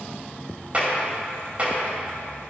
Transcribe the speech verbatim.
(no speech)